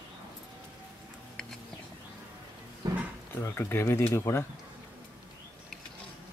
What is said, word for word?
এবার একটু গ্রেভি দিয়ে দিই উপরে।